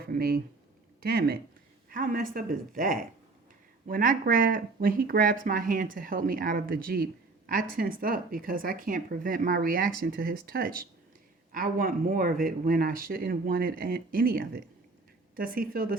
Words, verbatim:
for me. Damn it. How messed up is that? When I grab, when he grabs my hand to help me out of the Jeep, I tensed up because I can't prevent my reaction to his touch. I want more of it when I shouldn't want it, any of it. Does he feel the